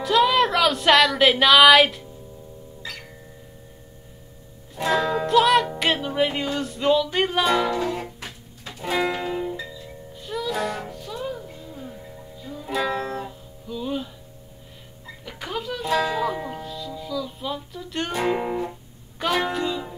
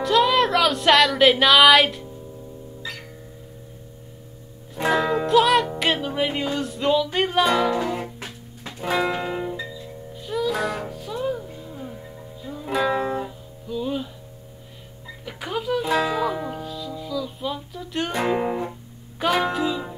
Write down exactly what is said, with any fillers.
Tired on Saturday night. Seven o'clock and the radio's only loud. It comes up to do, got to